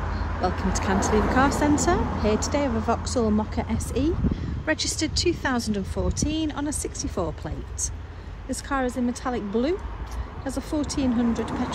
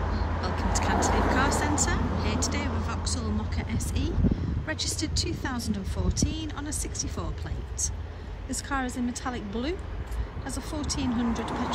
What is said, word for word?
Welcome to Cantilever Car Centre. Here today with a Vauxhall Mokka S E, registered two thousand fourteen on a sixty-four plate. This car is in metallic blue, has a fourteen hundred petrol